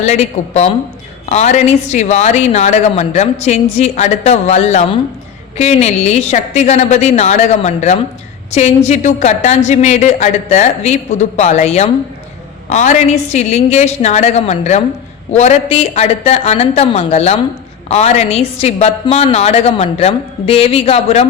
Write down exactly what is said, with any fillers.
கல்லடிக்குப்பம், ஆரணி ஸ்ரீ வாரி நாடக மன்றம், செஞ்சி அடுத்த வல்லம், கீழ்நெல்லி சக்தி கணபதி நாடக மன்றம், செஞ்சி டு கட்டாஞ்சிமேடு அடுத்த வி புதுப்பாளையம், ஆரணி ஸ்ரீ லிங்கேஷ் நாடக மன்றம், ஒரத்தி அடுத்த அனந்தமங்கலம், ஆரணி ஸ்ரீ பத்மா நாடக மன்றம், தேவிகாபுரம்